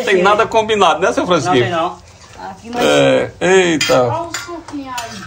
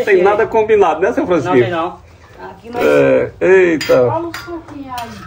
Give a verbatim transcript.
Não tem nada combinado, né, seu Francisquinho? Não tem não. Aqui nós... é, eita. Olha o suquinho aí.